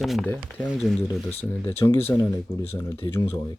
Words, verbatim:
쓰는데 태양전지로도 쓰는데 전기선안에 구리선을 대중소